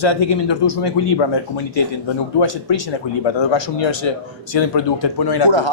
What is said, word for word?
Që kemi ndërtuar shumë ekuilibra me komunitetin dhe nuk dua që të prishin ekuilibrat, ato ka shumë njerëz që sillin produktet, punojnë aty.